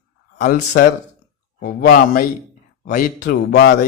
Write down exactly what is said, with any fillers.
ulcer, ஒவ்வாமை, வயிற்று உபாதை,